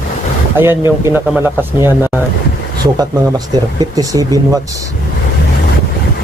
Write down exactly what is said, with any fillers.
Ayan yung pinakamalakas niya na sukat mga master, fifty-seven watts.